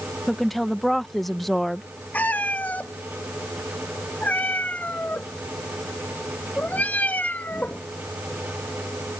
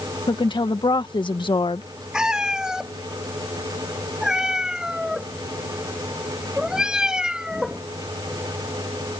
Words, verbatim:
Cook until the broth is absorbed.